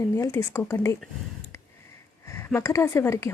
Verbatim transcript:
నిర్ణయాలు తీసుకోకండి. మకర రాశి వారికి